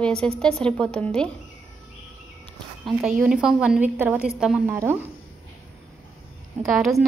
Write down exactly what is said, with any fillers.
వేసేస్తే సరిపోతుంది. ఇంకా యూనిఫామ్ వన్ వీక్ తర్వాత ఇస్తామన్నారు. ఇంకా ఆ రోజు